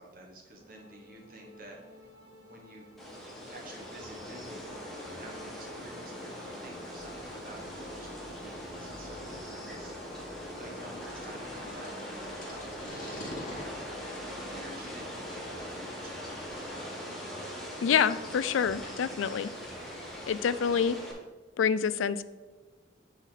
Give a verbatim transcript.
about that is because then do you think that when you actually visit Disney, you have to experience different things about the culture? Like younger child, Yeah, for sure. Definitely. It definitely brings a sense